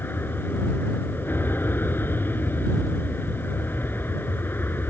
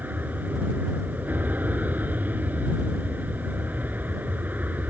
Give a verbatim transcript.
(no speech)